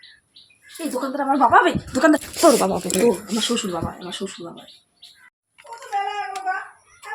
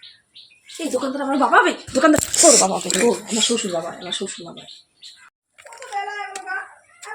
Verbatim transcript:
এই দোকানদার আমার বাবা হবে, দোকানদার তোর বাবা হবে, ও আমার শ্বশুর বাবা, আমার শ্বশুর বাবা।